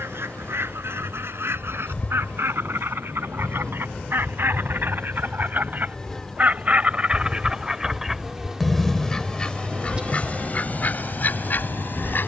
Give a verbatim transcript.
(no speech)